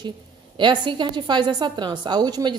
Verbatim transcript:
É assim que a gente faz essa trança. A última